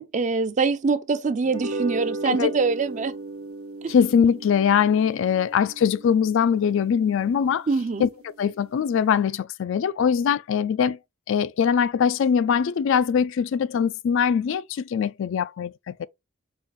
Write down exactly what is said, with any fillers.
Eee, zayıf noktası diye düşünüyorum. Sence Evet. de öyle mi? Kesinlikle, yani, eee, artık çocukluğumuzdan mı geliyor bilmiyorum ama Hı hı. kesinlikle zayıf noktamız ve ben de çok severim. O yüzden, eee, bir de, eee, gelen arkadaşlarım yabancıydı, biraz da böyle kültürü de tanısınlar diye Türk yemekleri yapmaya dikkat ettim.